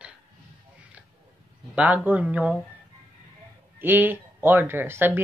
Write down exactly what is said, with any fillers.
bago nyo i-order, sabihin